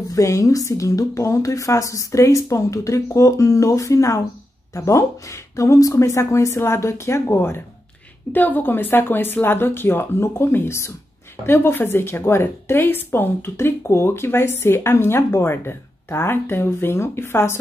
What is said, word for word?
venho seguindo o ponto e faço os três pontos tricô no final, tá bom? Então, vamos começar com esse lado aqui agora. Então, eu vou começar com esse lado aqui, ó, no começo. Então, eu vou fazer aqui agora três pontos tricô, que vai ser a minha borda, tá? Então, eu venho e faço